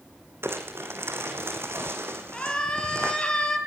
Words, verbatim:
(no speech)